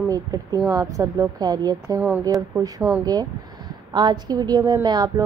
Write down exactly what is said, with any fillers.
उम्मीद करती हूँ आप सब लोग खैरियत से होंगे और खुश होंगे। आज की वीडियो में मैं आप लोग